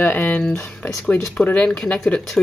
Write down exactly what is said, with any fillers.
and basically just put it in, connected it to